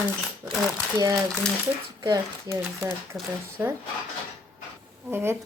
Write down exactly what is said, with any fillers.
Eğer ihtiyacınızı çıkartıyoruz arkadaşlar. Evet,